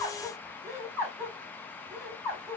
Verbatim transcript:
(no speech)